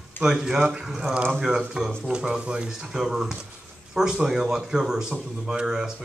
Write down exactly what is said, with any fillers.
Thank you. I, uh, I've got uh, four or five things to cover. First thing I'd like to cover is something the mayor asked me